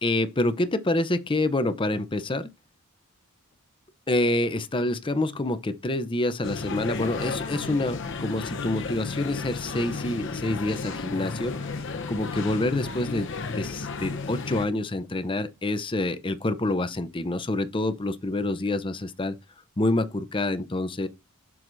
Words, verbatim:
Eh, pero, ¿qué te parece que, bueno, para empezar eh, establezcamos como que tres días a la semana? Bueno, es es una como si tu motivación es ir seis y seis días al gimnasio, como que volver después de des de ocho años a entrenar es, eh, el cuerpo lo va a sentir, ¿no? Sobre todo por los primeros días vas a estar muy macurcada, entonces